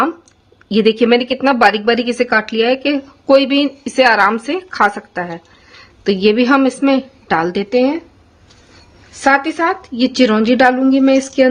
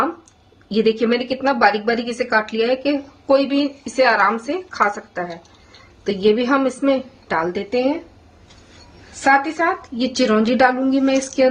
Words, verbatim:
ये देखिए मैंने कितना बारीक बारीक इसे काट लिया है कि कोई भी इसे आराम से खा सकता है। तो ये भी हम इसमें डाल देते हैं। साथ ही साथ ये चिरौंजी डालूंगी मैं इसके